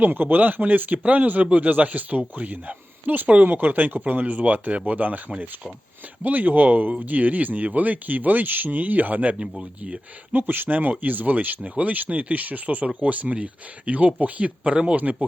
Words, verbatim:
Думка, Богдан Хмельницький правильно зробив для захисту України. Ну, спробуємо коротенько проаналізувати Богдана Хмельницького. Були його дії різні, великі, величні і ганебні були дії. Ну, почнемо із величних. Величний тисяча сто сорок восьмий рік. Його похід, переможний похід